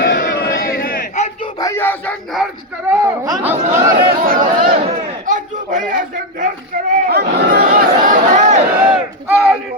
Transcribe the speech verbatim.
अज्जू भैया संघर्ष करो, हम तुम्हारे साथ हैं। अज्जू भैया संघर्ष करो, हम तुम्हारे साथ हैं।